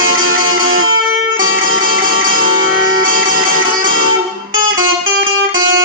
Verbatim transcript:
(no speech)